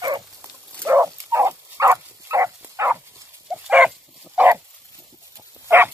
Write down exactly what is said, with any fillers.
(no speech)